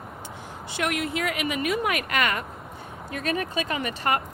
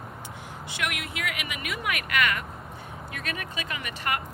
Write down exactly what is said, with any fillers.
show you here in the Noonlight app, you're going to click on the top